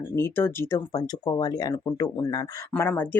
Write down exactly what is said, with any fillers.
నీతో జీతం పంచుకోవాలి అనుకుంటూ ఉన్నాను. మన మధ్య